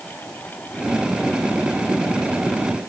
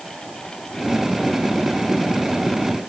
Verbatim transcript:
(no speech)